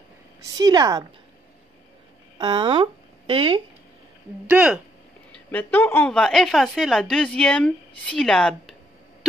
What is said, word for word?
syllabes. Un et deux. Maintenant, on va effacer la deuxième syllabe.